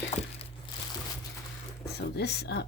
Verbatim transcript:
So this up